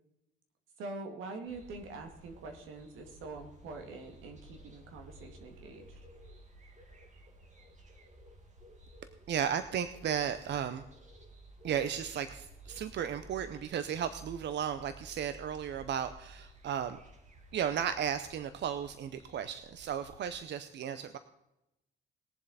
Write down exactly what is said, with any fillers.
So, why do you think asking questions is so important in keeping a conversation engaged? Yeah, I think that um, yeah, it's just like s- super important because it helps move it along, like you said earlier about um, you know, not asking a closed-ended question. So if a question just to be answered